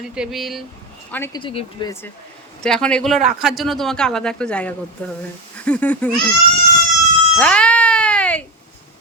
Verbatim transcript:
Table অনেক কিছু gift পেয়েছে। তো এখন এগুলো রাখার জন্য তোমাকে আলাদা একটা জায়গা করতে হবে।